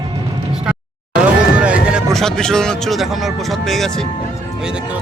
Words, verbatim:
এখানে প্রসাদ বিতরণ হচ্ছিল, দেখো আমরা প্রসাদ পেয়ে গেছি, এই দেখতে